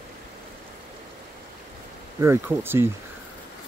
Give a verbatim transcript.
Very quartzy